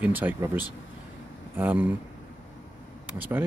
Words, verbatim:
intake rubbers. Um, that's about it.